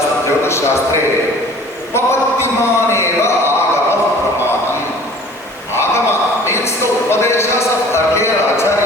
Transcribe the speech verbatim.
ज्योतिषशास्त्रे उपपत्तिमानेव आगमः प्रमाणम्. Agama means the Upadeshas of earlier Acharya.